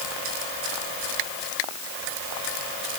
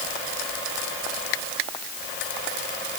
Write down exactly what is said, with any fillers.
(no speech)